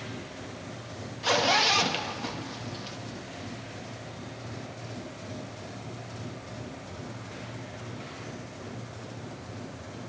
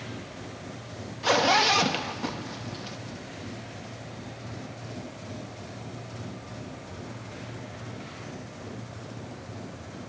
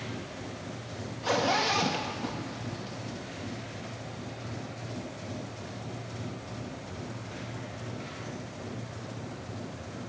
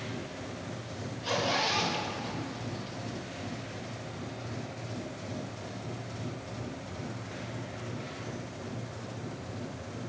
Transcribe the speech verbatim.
(no speech)